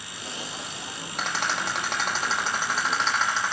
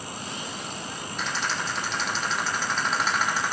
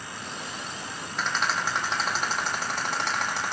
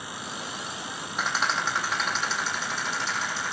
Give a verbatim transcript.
(no speech)